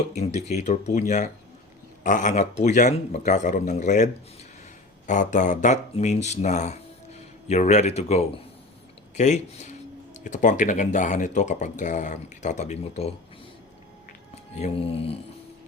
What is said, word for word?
indicator po niya, aangat po yan, magkakaroon ng red. At uh, that means na you're ready to go. Okay? Ito po ang kinagandahan nito kapag uh, itatabi mo to. Yung